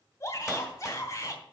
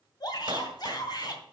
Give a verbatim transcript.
What are you doing?